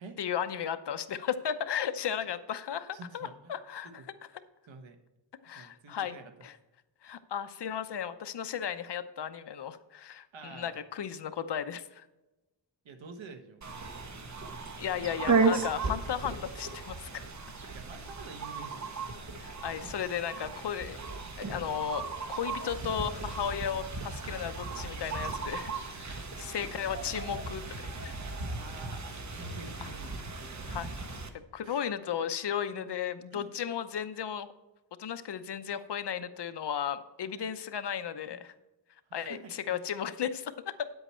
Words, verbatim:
ていうアニメがあったの知ってます？知らなかった。ちょっと、ちょっと、すいません。全然はい。なかったです。あ、すいません。私の世代に流行ったアニメの、なんかああ、クイズの答えです。いや、同世代でしょ。いやいやいや、なん Nice. か、ハンターハンターって知ってますか？いや、ハンターハンター有名じゃん。はい、それでなんか、これ、あの、恋人と母親を助けるのはどっちみたいなやつで、正解は沈黙とか言って。ああ、見てる見てる見てる、それ。はい。黒い犬と白い犬で、どっちも全然おとなしくて全然吠えない犬というのは、エビデンスがないので、はい、正解は沈黙です。